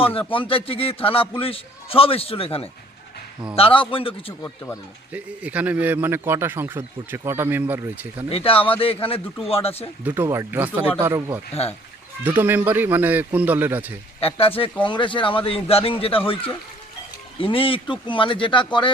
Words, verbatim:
পঞ্চায়েত থেকে থানা পুলিশ সব এসেছিল এখানে, তারাও পর্যন্ত কিছু করতে পারেনি। এখানে মানে কটা সংসদ পড়ছে, কটা মেম্বার রয়েছে এখানে? এটা আমাদের এখানে দুটো ওয়ার্ড আছে। দুটো ওয়ার্ড রাস্তার এপার ওপর? হ্যাঁ। দুটো মেম্বারই মানে কোন দলের আছে? একটা আছে কংগ্রেসের, আমাদের ইদানিং যেটা হয়েছে ইনি একটু মানে যেটা করে